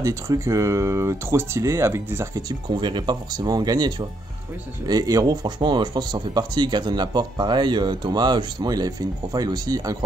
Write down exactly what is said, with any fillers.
des trucs euh, trop stylés avec des archétypes qu'on verrait pas forcément gagner, tu vois. Oui, c'est sûr. Et héros, franchement, je pense que ça en fait partie. Gardien de la Porte, pareil. Euh, Thomas, justement, il avait fait une profile aussi incroyable.